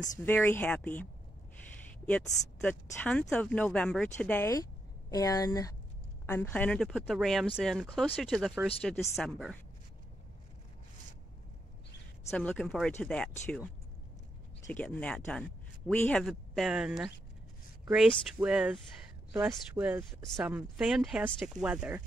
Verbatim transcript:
Very happy. It's the tenth of November today, and I'm planning to put the rams in closer to the first of December. So I'm looking forward to that too, to getting that done. We have been graced with, blessed with some fantastic weather.